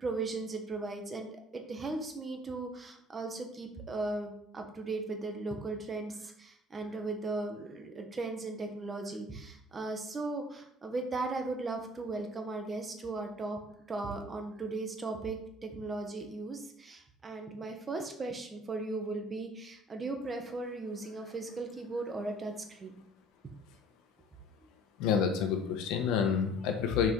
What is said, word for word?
provisions it provides, and it helps me to also keep uh, up to date with the local trends and with the uh, trends in technology. Uh, so with that, I would love to welcome our guest to our top to, on today's topic, technology use. And my first question for you will be, uh, do you prefer using a physical keyboard or a touch screen? Yeah, that's a good question, and I prefer